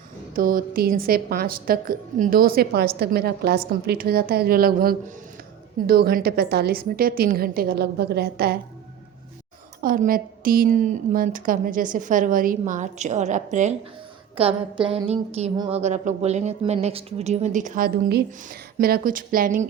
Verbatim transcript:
तो तीन से पाँच तक दो से पाँच तक मेरा क्लास कंप्लीट हो जाता है, जो लगभग दो घंटे पैंतालीस मिनट या तीन घंटे का लगभग रहता है। और मैं तीन मंथ का मैं जैसे फरवरी, मार्च और अप्रैल का मैं प्लानिंग की हूँ। अगर आप लोग बोलेंगे तो मैं नेक्स्ट वीडियो में दिखा दूँगी। मेरा कुछ प्लानिंग